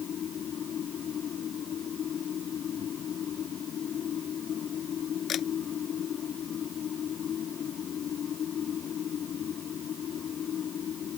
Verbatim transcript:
(no speech)